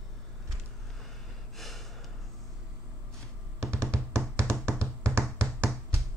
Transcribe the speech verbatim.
(no speech)